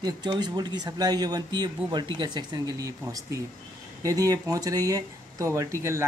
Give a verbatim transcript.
एक चौबीस वोल्ट की सप्लाई जो बनती है वो वर्टिकल सेक्शन के लिए पहुंचती है। यदि ये पहुंच रही है तो वर्टिकल